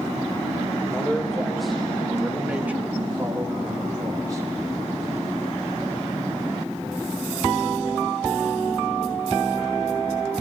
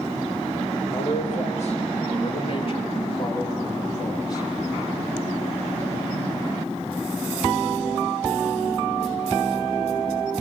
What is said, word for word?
Mother of Christ, Mother Nature, follow performance.